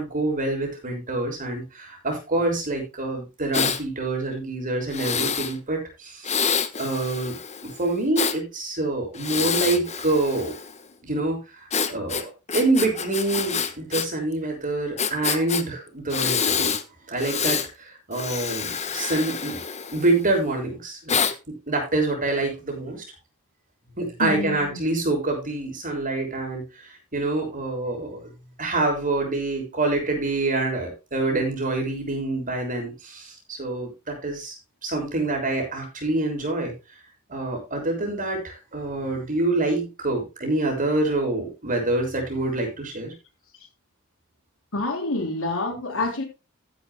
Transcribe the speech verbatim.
go well with winters. And of course, like uh, there are heaters and geysers and everything, but uh, for me it's uh, more like uh, you know uh, in between the sunny weather and the rainy. I like that uh, sun winter mornings. That is what I like the most. I can Hmm. actually soak up the sunlight and you know uh, have a day, call it a day, and uh, I would enjoy reading by then. So that is something that I actually enjoy. Uh, other than that, uh, do you like uh, any other uh, weathers that you would like to share? I love actually.